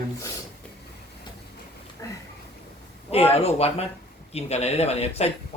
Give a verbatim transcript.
เอ๋เอาลูกวัดมากินกันอะไรได้บ้างเนี่ยใส่